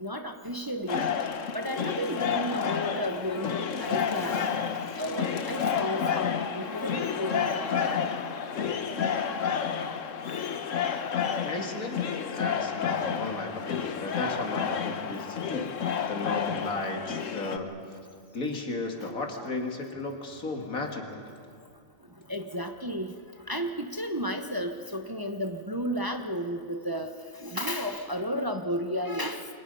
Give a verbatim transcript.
Not officially, but I have been thinking about uh, going to Iceland. It sounds uh, incredibly romantic. Iceland is uh, on my bucket list. Uh, That's on my bucket list too. The northern lights, the glaciers, the hot springs, it looks so magical. Exactly. I'm picturing myself soaking in the blue lagoon with the view of Aurora Borealis.